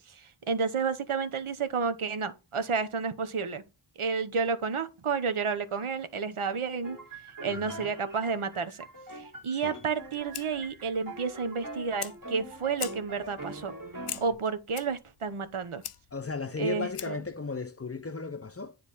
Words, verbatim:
Entonces, básicamente él dice como que no, o sea, esto no es posible. Él, yo lo conozco, yo ya lo hablé con él, él estaba bien, él no sería capaz de matarse. Y a partir de ahí, él empieza a investigar qué fue lo que en verdad pasó o por qué lo están matando. O sea, la serie es Eh, básicamente como descubrir qué fue lo que pasó.